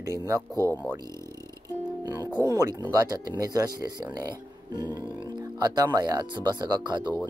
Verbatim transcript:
類はコウモリ。うん、コウモリのガチャって珍しいですよね。うん、頭や翼が可動